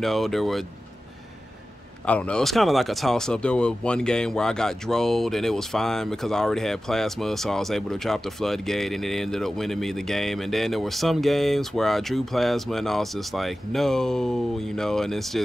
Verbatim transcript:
know, there were, I don't know, it's kind of like a toss-up. There was one game where I got drolled and it was fine because I already had plasma, so I was able to drop the floodgate and it ended up winning me the game. And then there were some games where I drew plasma and I was just like, no, you know, and it's just